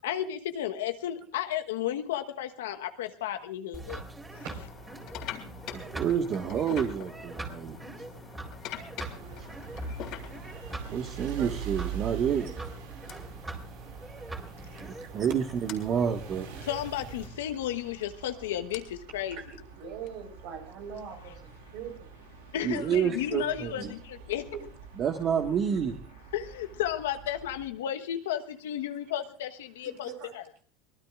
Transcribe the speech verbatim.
I didn't do shit to him. As soon I when he called the first time, I pressed five and he hooked up. Where's the hose up there? This single shit is not it. Where these finna be mine, bro? Talking about you single and you was just pussy, a bitch is crazy. Yeah, it's like I know I wasn't tripping. You know you wasn't tripping. That's not me. Talking about that's not me, boy. She posted you, you reposted that shit, did post it her.